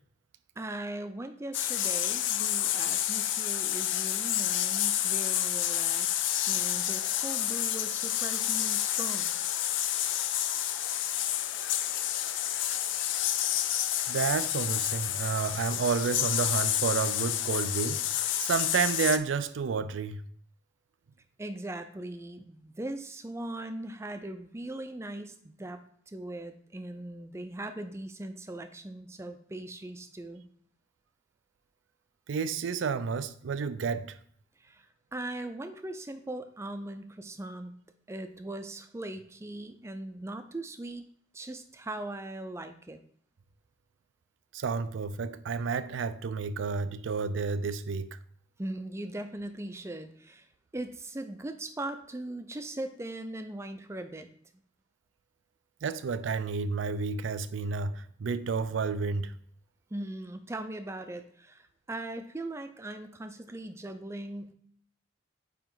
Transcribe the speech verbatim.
I went yesterday. The atmosphere is really nice, very relaxed, and the cold brew was surprisingly strong. That's awesome. Uh, I'm always on the hunt for a good cold brew. Sometimes they are just too watery. Exactly. This one had a really nice depth to it, and they have a decent selection of pastries too. Pastries are a must. What you get? I went for a simple almond croissant. It was flaky and not too sweet, just how I like it. Sound perfect. I might have to make a detour there this week. Hmm, you definitely should. It's a good spot to just sit in and wind for a bit. That's what I need. My week has been a bit of whirlwind. Hmm, tell me about it. I feel like I'm constantly juggling